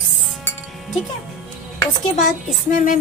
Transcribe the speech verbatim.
ठीक है। उसके बाद इसमें मैं